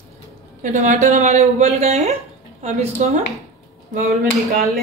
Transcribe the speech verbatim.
ये टमाटर हमारे उबल गए हैं, अब इसको हम बाउल में निकाल लें।